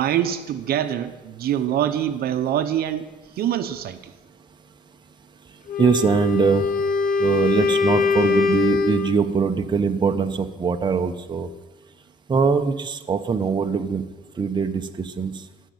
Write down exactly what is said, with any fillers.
binds together geology, biology, and human society. Yes, and uh, uh, let's not forget the, the geopolitical importance of water also, uh, which is often overlooked in everyday discussions.